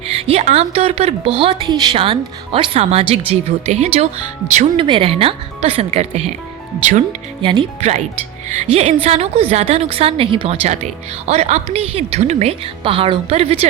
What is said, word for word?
ये आमतौर पर बहुत ही शांत और सामाजिक जीव होते हैं जो झुंड में रहना पसंद करते हैं। झुंड यानी प्राइड। ये इंसानों को ज़्यादा नुकसान नहीं पहुंचाते और अपनी ही धुन में पहाड़ों पर विचर